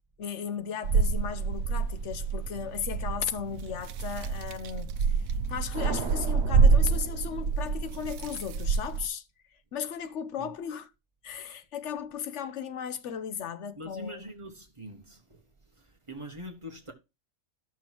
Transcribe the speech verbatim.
imediatas e mais burocráticas, porque assim aquela ação imediata, hum, acho que acho que assim um bocado, eu também sou, assim, eu sou muito prática quando é com os outros, sabes? Mas quando é com o próprio, acaba por ficar um bocadinho mais paralisada Mas com... imagina o seguinte, imagina que tu estás